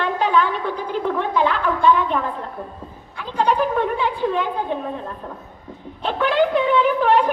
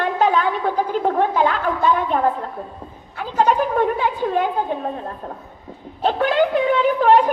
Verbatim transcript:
आणि कोणत्या तरी भगवंताला अवतारा घ्यावाच लागतो आणि कदाचित म्हणूनच शिवरायांचा जन्म झाला असावा. एकोणीस फेब्रुवारी सोळाशे